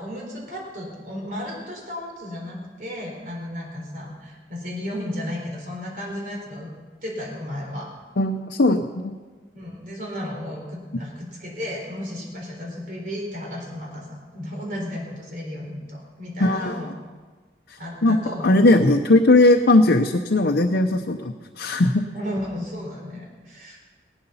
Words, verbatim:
おむつカット、まるっとしたおむつじゃなくて、あのなんかさ、生理用品じゃないけど、そんな感じのやつが売ってたよ、前は。そうですね。うん、で、そんなのをくっつけて、もし失敗しちゃったら、それビリビリって剥がすとまたさ、同じだよ、生理用品と、みたいな。なんかあれだよね、トイトレパンツよりそっちの方が全然良さそうだ。うん、そうだね。